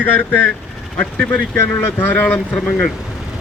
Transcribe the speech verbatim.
അധികാരത്തെ അട്ടിമറിക്കാനുള്ള ധാരാളം ശ്രമങ്ങൾ